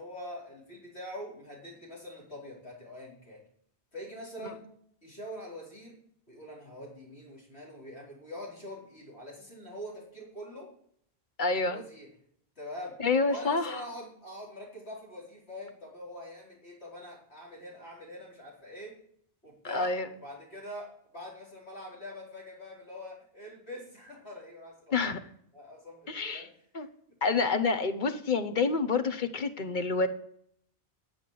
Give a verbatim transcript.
هو الفيل بتاعه مهدد لي مثلا الطابيه بتاعتي او ايا كان، فيجي مثلا يشاور على الوزير ويقول انا هودي يمين وشمال ويعمل ويقعد يشاور بايده على اساس ان هو تفكير كله ايوه الوزير. تمام. ايوه وانا مثلا صح. اقعد اقعد مركز بقى في الوزير، فاهم؟ طب هو هيعمل ايه؟ طب انا اعمل هنا اعمل هنا مش عارفه ايه وبتاع. ايوه وبعد كده بعد مثلا ما العب اللعبه اتفاجئ بقى اللي هو البس ايه راح اصمم البلان. انا انا بص، يعني دايما برضو فكره ان الواد